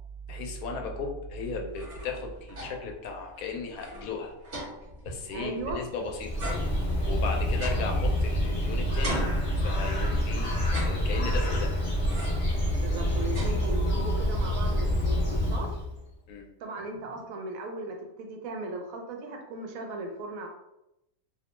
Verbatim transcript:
بحيث وأنا باكُب هي ب بتاخد الشكل بتاعها كإني هادلقها، بس إيه أيوه. بنسبة بسيطة، وبعد كده أرجع أحط اللون التاني فهيكون إيه كإن ده فوق ده. بالضبط، الاتنين يندمجوا كده مع بعض في الصوصات. إمم. طبعًا أنت أصلًا من أول ما تبتدي تعمل الخلطة دي هتكون مشغّل الفرن